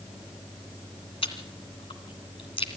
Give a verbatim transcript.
(no speech)